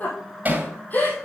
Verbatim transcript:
(no speech)